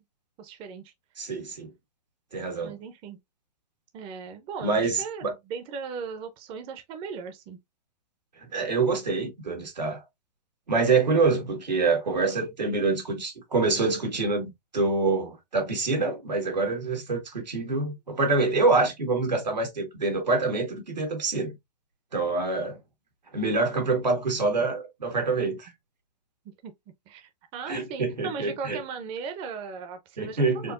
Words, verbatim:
fosse diferente. Sei, sim. Tem razão. Mas enfim. É, bom, eu acho que Mas, é, ma- dentre as opções, acho que é a melhor, sim. é, eu gostei do Onde Está. Mas é curioso, porque a conversa terminou discuti- começou discutindo do, da piscina, mas agora eles estão discutindo o apartamento. Eu acho que vamos gastar mais tempo dentro do apartamento do que dentro da piscina. Então, é, é melhor ficar preocupado com o sol da, do apartamento. Ah, sim. Não, mas de qualquer maneira, a piscina já tá lá.